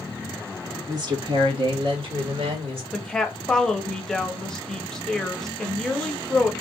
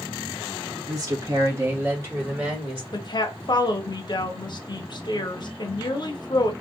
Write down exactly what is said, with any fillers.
Mister Paraday lent her the manuscript. The cat followed me down the steep stairs and nearly threw it